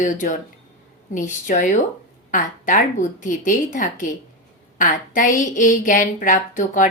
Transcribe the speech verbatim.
প্রয়োজন। নিশ্চয়ও আত্মার বুদ্ধিতেই থাকে। আত্মাই এই জ্ঞান প্রাপ্ত করে।